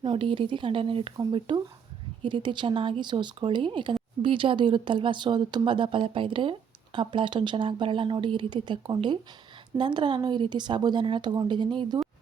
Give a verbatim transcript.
ನೋಡಿ ಈ ರೀತಿ ಕಂಟೈನರ್ ಇಟ್ಕೊಂಡ್ಬಿಟ್ಟು ಈ ರೀತಿ ಚೆನ್ನಾಗಿ ಸೋಸ್ಕೊಳ್ಳಿ. ಯಾಕಂದರೆ ಬೀಜ ಅದು ಇರುತ್ತಲ್ವ, ಸೊ ಅದು ತುಂಬ ದಪ್ಪ ದಪ್ಪ ಇದ್ದರೆ ಹಪ್ಪಳ ಅಷ್ಟೊಂದು ಚೆನ್ನಾಗಿ ಬರೋಲ್ಲ. ನೋಡಿ ಈ ರೀತಿ ತೆಕ್ಕೊಂಡು ನಂತರ ನಾನು ಈ ರೀತಿ ಸಾಬೂದಾನನ ತೊಗೊಂಡಿದ್ದೀನಿ. ಇದು